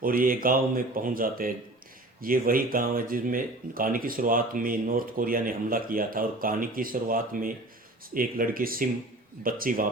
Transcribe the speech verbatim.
और ये गांव में पहुंच जाते हैं। ये वही गांव है जिसमें कहानी की शुरुआत में नॉर्थ कोरिया ने हमला किया था और कहानी की शुरुआत में एक लड़की सिम बच्ची वहाँ